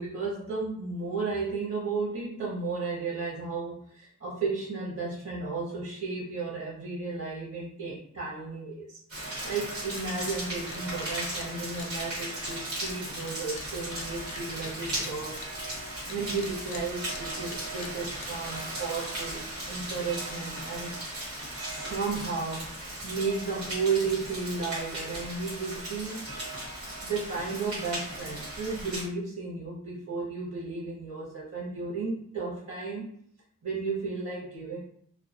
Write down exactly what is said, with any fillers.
because the more I think about it, the more I realize how a fictional best friend also shape your everyday life in t- tiny ways. Like imagine waking up and sending a message with sweet notes saying it feel like it's yours. When you reply with with this calm, thoughtful encouragement and somehow make the whole day feel lighter and you will be the kind of best friend who believes in you before you believe in yourself and during tough time when you feel like giving